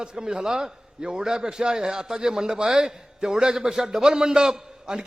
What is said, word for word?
कमी झाला. एवढ्यापेक्षा आता जे मंडप आहे तेवढ्याच्या पेक्षा डबल मंडप